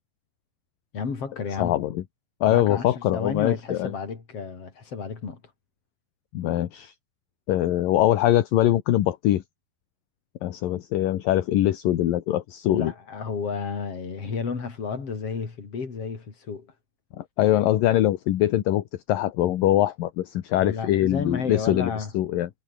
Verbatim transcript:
يا عم فكر يا عم. صعبة دي. معاك أيوة عشر بفكر أهو، ثواني ماشي وهيتحسب يعني. عليك آه، هيتحسب عليك نقطة. ماشي. أه وأول حاجة جت في بالي ممكن البطيخ. بس بس هي مش عارف إيه الأسود اللي هتبقى في السوق دي. لا هو هي لونها في الأرض زي في البيت زي في السوق. أيوة أنا قصدي يعني لو في البيت أنت ممكن تفتحها تبقى من جوه أحمر، بس مش عارف لا إيه زي ما هي الأسود اللي في ولا السوق يعني.